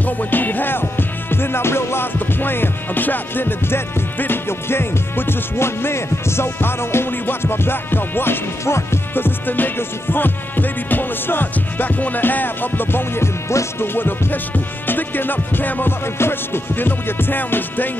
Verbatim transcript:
going through hell. Then I realized the plan. I'm trapped in a deadly video game with just one man. So I don't only watch my back, I watch me front. Cause it's the niggas who front, they be pulling stunts. Back on the Ave of Livonia in Bristol with a pistol, sticking up Pamela and Crystal. You know your town is dangerous.